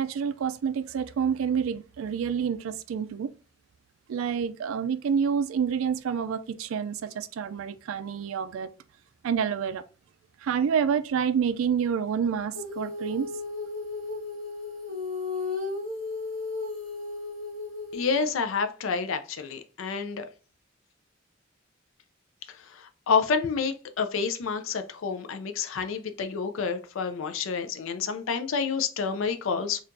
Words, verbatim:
Natural cosmetics at home can be re- really interesting too. Like uh, we can use ingredients from our kitchen, such as turmeric, honey, yogurt, and aloe vera. Have you ever tried making your own mask or creams? Yes, I have tried actually, and often make a face masks at home. I mix honey with the yogurt for moisturizing, and sometimes I use turmeric also